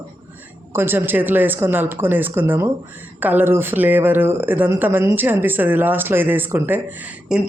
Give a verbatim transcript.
కొంచెం చేతిలో వేసుకొని నలుపుకొని వేసుకుందాము. కలరు ఫ్లేవరు ఇదంతా మంచిగా అనిపిస్తుంది లాస్ట్లో ఇది వేసుకుంటే. ఇంత